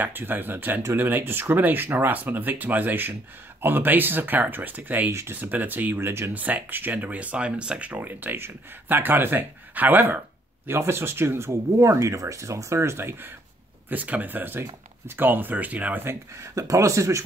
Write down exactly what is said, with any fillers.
Act two thousand ten to eliminate discrimination, harassment and victimisation on the basis of characteristics, age, disability, religion, sex, gender reassignment, sexual orientation, that kind of thing. However, the Office for Students will warn universities on Thursday, this coming Thursday, it's gone Thursday now I think, that policies which